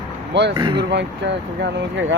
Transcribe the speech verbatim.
Boya Superbankka kirganimizga